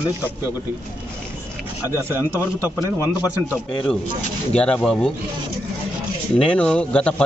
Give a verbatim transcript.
తప్పు ఒకటి అది అసలు ఎంతవరకు తప్పు అనేది వంద పర్సెంట్ తప్పు. పేరు గ్యారా బాబు. నేను గత